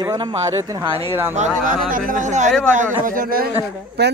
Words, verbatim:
ആരോഗ്യത്തിന് ഹാനികരാണ്.